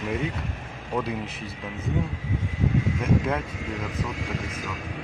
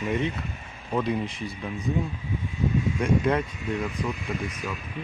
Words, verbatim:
рік, один і шість бензин, п'ять тисяч дев'ятсот п'ятдесят.